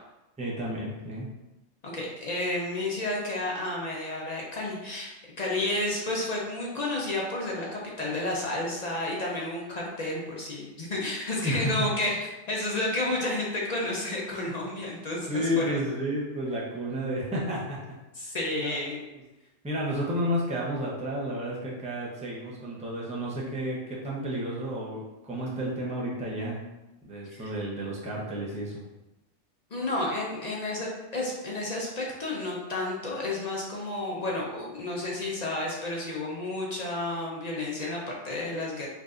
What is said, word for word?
Sí, también, sí. Okey, eh, mi ciudad queda a media hora de Cali. Cali es, pues, fue muy conocida por ser la capital de la salsa y también hubo un cartel por si es que como que eso es lo que mucha gente conoce de Colombia, entonces Sí, por pues eso. sí, pues la cuna de No, Sí. pues, mira, nosotros no nos quedamos atrás, la verdad es que acá seguimos con todo eso. No sé qué, qué tan peligroso o cómo está el tema ahorita ya de esto del, de los cárteles y eso. No, en, en ese, es- en ese aspecto no tanto, es más como, bueno, no sé si sabes, pero sí hubo mucha violencia en la parte de las guerras